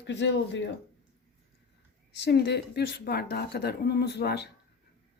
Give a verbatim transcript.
güzel oluyor. Şimdi bir su bardağı kadar unumuz var.